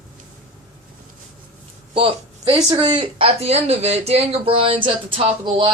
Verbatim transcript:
But basically, at the end of it, Daniel Bryan's at the top of the ladder.